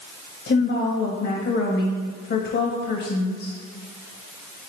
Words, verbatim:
Timbale of macaroni for twelve persons.